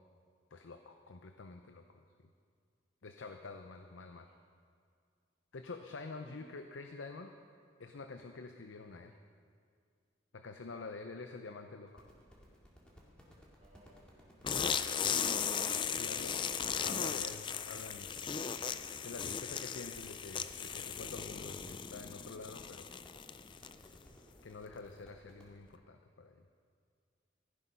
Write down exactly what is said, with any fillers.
pues loco, completamente loco. Sí. Deschavetado, mal, mal, mal. De hecho, Shine On You, Crazy Diamond, es una canción que le escribieron a él. La canción habla de él, él es el diamante loco. De la tristeza que siente de que, de que se fue todo el mundo, que está en otro lado, pero que no deja de ser así alguien muy importante para él.